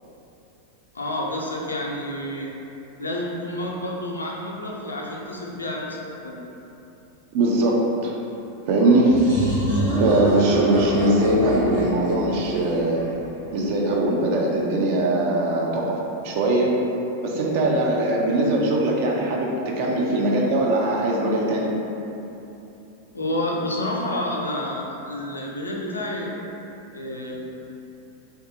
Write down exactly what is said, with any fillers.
اه قصدك يعني لازم تكون م- مطلوب معاك مبلغ عشان تصرف بيه على نفسك وكده. بالظبط. فاهمني. آه مش مش مش زي الاول، الموضوع مش آه مش زي الاول، بدأت الدنيا تقف شوية. بس انت لا- بالنسبة لشغلك يعني حابب تكمل في المجال ده ولا عايز مجال تاني؟ هو بصراحة أنا المجال بتاعي آه،